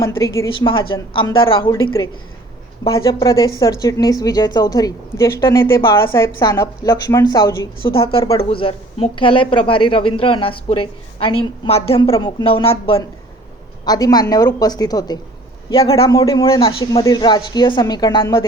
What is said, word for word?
मंत्री गिरीश महाजन, आमदार राहुल ढिकरे, भाजप प्रदेश सरचिटणीस विजय चौधरी, ज्येष्ठ नेते बाळासाहेब सानप, लक्ष्मण सावजी, सुधाकर बडगुजर, मुख्यालय प्रभारी रवींद्र अनासपुरे आणि माध्यम प्रमुख नवनाथ बन आदी मान्यवर उपस्थित होते. या घडामोडीमुळे नाशिकमधील राजकीय समीकरणांमध्ये